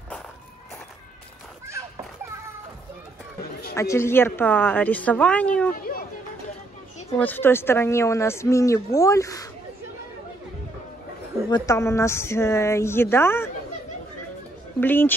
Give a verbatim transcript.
Ательер по рисованию. Вот в той стороне у нас мини-гольф. Вот там у нас еда, блинчики.